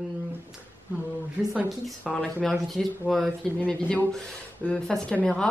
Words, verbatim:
mon G cinq X, enfin la caméra que j'utilise pour euh, filmer mes vidéos euh, face caméra.